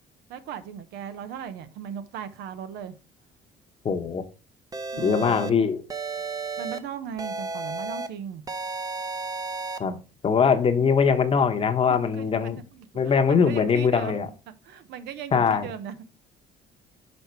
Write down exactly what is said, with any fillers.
ร้อยกว่าจริงเหรอแกร้อยเท่าไหร่เนี่ยทำไมนกตายคารถเลยโหเยอะมากพี่มันบ้านนอกไงจังหวัดมันบ้านนอกจริงครับแต่ว่าเดี๋ยวนี้ว่ายังบ้านนอกอยู่นะเพราะว่ามันยังมันยังไม่ถึงเหมือนในเมืองเลยอ่ะมันก็ยังอยู่ที่เดิมนะ